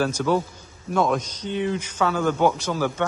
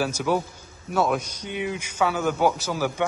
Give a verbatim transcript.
Sensible. Not a huge fan of the box on the back.